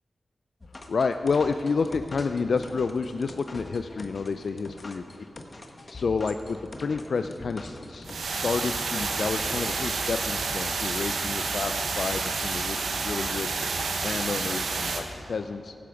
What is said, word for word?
Right. Well, if you look at kind of the Industrial Revolution, just looking at history, you know, they say history repeats. So, like, with the printing press, it kind of started to, that was kind of the first stepping stone to erasing the class divide between the rich, really rich landowners and, like, peasants.